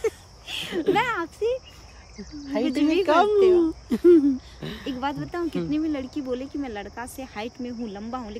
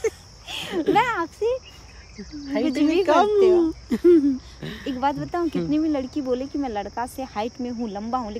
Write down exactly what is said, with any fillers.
मैं आपसे कुछ भी करते हो। एक बात बताऊं, कितनी भी लड़की बोले कि मैं लड़का से हाइट में हूँ, लंबा हूँ,